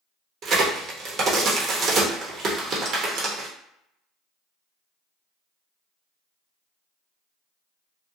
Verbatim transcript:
(no speech)